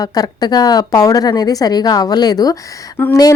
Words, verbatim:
కరెక్ట్గా పౌడర్ అనేది సరిగా అవ్వలేదు. నేను